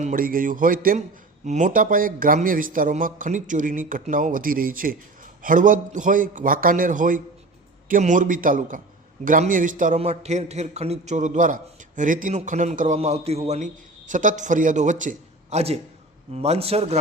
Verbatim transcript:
મળી ગયું હોય તેમ મોટા પાયે ગ્રામ્ય વિસ્તારોમાં ખનિજ ચોરીની ઘટનાઓ વધી રહી છે। હળવદ હોય, વાંકાનેર હોય કે મોરબી તાલુકા, ગ્રામ્ય વિસ્તારોમાં ઠેર ઠેર ખનિજ ચોરો દ્વારા રેતીનું ખનન કરવામાં આવતી હોવાની સતત ફરિયાદો વચ્ચે આજે માનસર